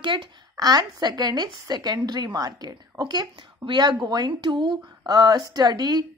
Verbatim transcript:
market and second is secondary market. Okay, we are going to uh, study